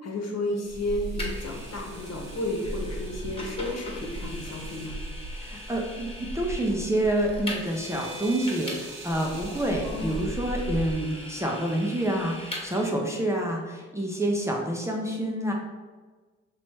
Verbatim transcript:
还是说一些比较大、比较贵，或者是一些奢侈品上的消费呢？呃，都是一些那个小东西，呃，不贵。比如说，嗯，小的文具啊，小首饰啊，一些小的香薰呐、